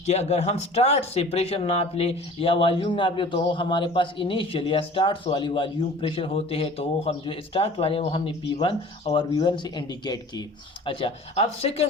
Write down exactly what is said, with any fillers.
कि अगर हम स्टार्ट से प्रेशर नाप ले या वॉल्यूम नाप ले तो हमारे पास इनिशियल या स्टार्ट वाली वॉल्यूम प्रेशर होते हैं, तो वो हम जो स्टार्ट वाले वो हमने पी वन और वी वन से इंडिकेट किए। अच्छा, अब सेकंड